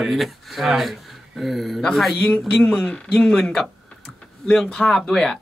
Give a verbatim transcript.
นี้เนี่ยใช่แล้วใครยิ่งยิ่งมึงยิ่งมึนกับเรื่องภาพด้วยอ่ะ